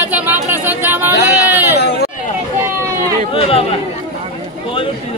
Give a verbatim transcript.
महाप्रसाद